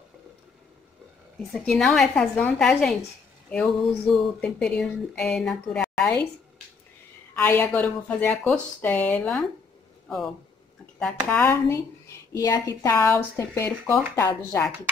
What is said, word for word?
Isso aqui não é sazon, tá, gente? Eu uso temperinhos é, naturais. Aí agora eu vou fazer a costela. Ó, aqui tá a carne. E aqui tá os temperos cortados já, que